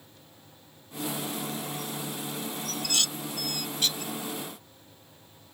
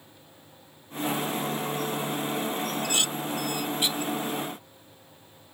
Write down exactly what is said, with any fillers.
(no speech)